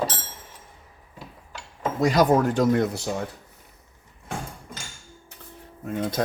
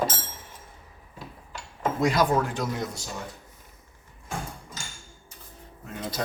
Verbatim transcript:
we have already done the other side. I'm going to take